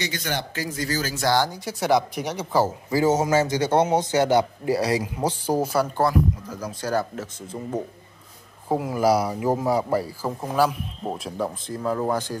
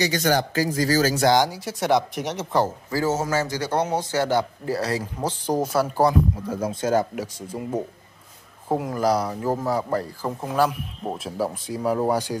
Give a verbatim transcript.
Kênh xe đạp, kênh review đánh giá những chiếc xe đạp chính hãng nhập khẩu. Video hôm nay em giới thiệu các mẫu xe đạp địa hình Mosso Falcon, một dòng xe đạp được sử dụng bộ khung là nhôm bảy không không năm, bộ chuyển động Shimano a xê